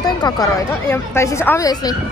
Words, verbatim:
kakaroita, ja, tai siis aamiaislinkku